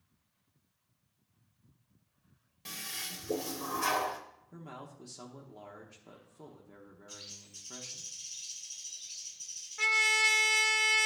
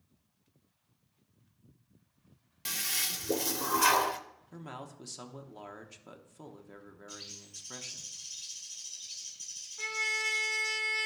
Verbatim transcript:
Her mouth was somewhat large, but full of ever-varying expression.